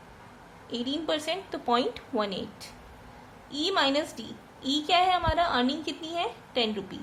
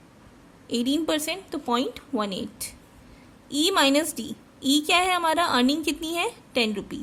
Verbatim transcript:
Eighteen percent तो point one eight. E minus D, ई क्या है हमारा, अर्निंग कितनी है टेन रुपीज़,